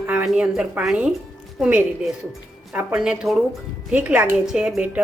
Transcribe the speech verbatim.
આની અંદર પાણી ઉમેરી દઈશું. આપણને થોડુંક ઠીક લાગે છે બેટર